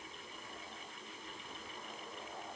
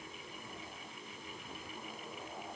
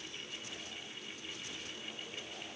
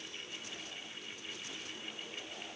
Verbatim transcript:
(no speech)